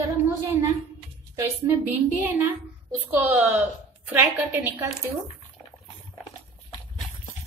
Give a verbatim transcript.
गरम हो जाए ना तो इसमें भिंडी है ना उसको फ्राई करके निकालती हूँ।